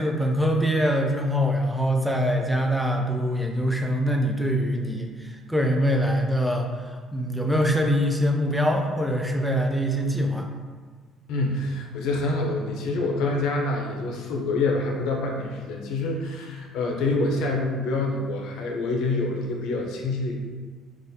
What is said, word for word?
本科毕业了之后，然后在加拿大读研究生，那你对于你个人未来的，嗯，有没有设定一些目标，或者是未来的一些计划？嗯，我觉得很好的问题。其实我刚来加拿大也就四五个月吧，还不到半年时间。其实，呃，对于我下一个目标呢，我还我已经有了一个比较清晰的